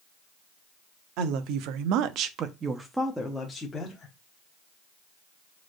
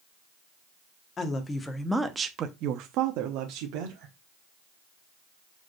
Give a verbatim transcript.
I love you very much, but your father loves you better.